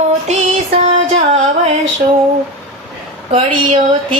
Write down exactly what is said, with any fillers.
થી સજાવશો કળીઓથી